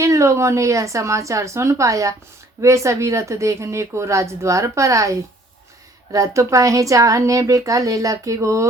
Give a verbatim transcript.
इन लोगों ने यह समाचार सुन पाया, वे सभी रथ देखने को राजद्वार पर आए। रथ पहचाने बिकल लकी घोर,